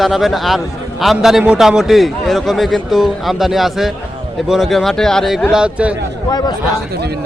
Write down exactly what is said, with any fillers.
জানাবেন। আর আমদানি মোটামুটি এরকমই কিন্তু আমদানি আছে এই বনগ্রাম হাটে। আর এগুলা হচ্ছে